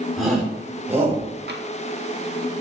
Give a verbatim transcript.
Ah, oh.